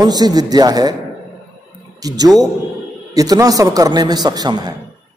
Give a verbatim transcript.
कौन सी विद्या है कि जो इतना सब करने में सक्षम है।